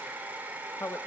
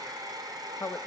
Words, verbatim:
how about